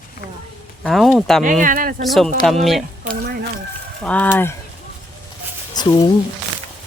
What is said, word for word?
เอาตำส้มตำเมียว้ายสูง